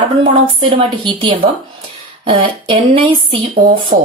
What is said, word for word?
carbon മോണോക്സൈഡുമായിട്ട് heat ചെയ്യുമ്പോൾ N I C O four